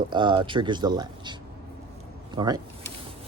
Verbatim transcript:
uh, triggers the latch. All right.